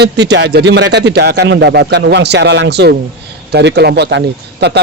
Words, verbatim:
tidak, jadi mereka tidak akan mendapatkan uang secara langsung dari kelompok tani. Tetap